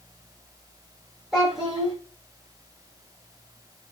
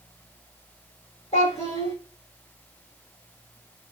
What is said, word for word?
Daddy.